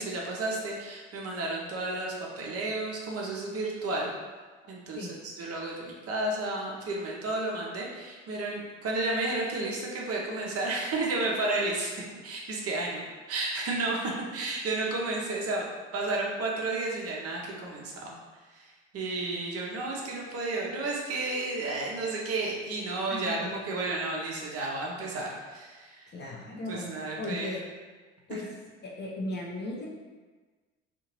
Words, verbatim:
eso ya pasaste, me mandaron todos los papeleos, como eso es virtual. Sí. Entonces yo lo hago desde mi casa, firmé todo, lo mandé. Me dijeron- cuando ya me dijeron que listo, que puede comenzar, yo me paralicé. Y es que, ay, no, no, yo no comencé, o sea, pasaron cuatro días y ya nada que comenzaba. Y yo, no, es que no podía, no, es que ay, no sé qué. Y no, ya como que, bueno, no, listo, ya va a empezar. Pues Claro. nada, Oye, pe- pues eh, eh, mi amiga